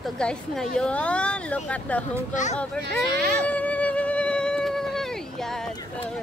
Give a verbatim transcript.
So guys, ngayon, look at the Hong Kong over there. Yan. So,